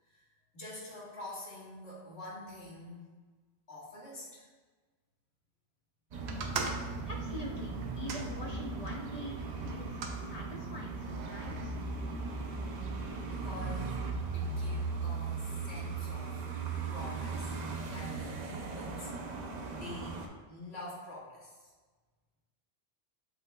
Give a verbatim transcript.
just uh, crossing one thing off a list. Absolutely. Even washing one plate is satisfying sometimes. Because it gives a sense of progress rather than its they love progress.